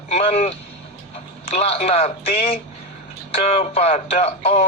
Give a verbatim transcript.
melaknati kepada orang